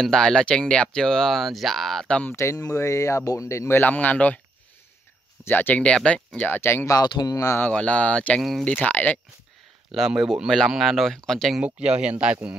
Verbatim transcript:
Hiện tại là chanh đẹp chưa, giá tầm trên mười bốn đến mười lăm ngàn rồi. Giá chanh đẹp đấy, giá chanh vào thùng gọi là chanh đi thải đấy là mười bốn mười lăm ngàn rồi. Còn chanh múc giờ hiện tại cũng